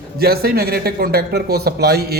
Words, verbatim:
जैसे ही magnetic contactor को supply